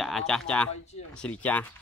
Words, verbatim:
cha cha cha xì cha